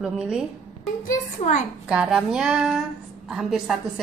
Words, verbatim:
Belum milih? This one. Garamnya hampir satu